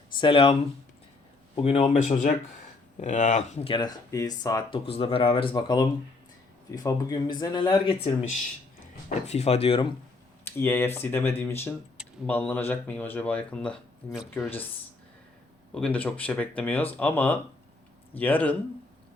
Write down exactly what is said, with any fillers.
Selam. Bugün on beş Ocak. Ee, gene bir saat dokuzda beraberiz. Bakalım FIFA bugün bize neler getirmiş. Hep FIFA diyorum. E A F C demediğim için banlanacak mıyım acaba yakında? Bilmiyorum, göreceğiz. Bugün de çok bir şey beklemiyoruz ama yarın